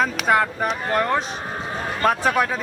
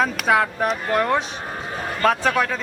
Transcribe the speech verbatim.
চার দাঁত বয়স, বাচ্চা কয়টা